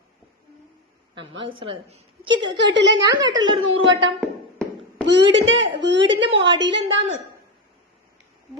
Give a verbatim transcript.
അമ്മ കേട്ടില്ല, ഞാൻ കേട്ടല്ലോ ഒരു നൂറ് വട്ടം. വീടിന്റെ വീടിന്റെ മാടിയിൽ എന്താന്ന്